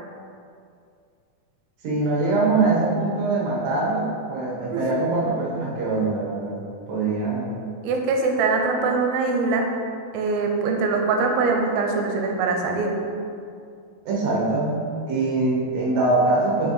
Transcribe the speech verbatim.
Si no llegamos a ese punto de matarlo, pues estaríamos cuatro personas que otro, la verdad. Podrían. Y es que si están atrapados en una isla, eh, pu- entre los cuatro pueden buscar soluciones para salir. Exacto. Y en dado caso, pues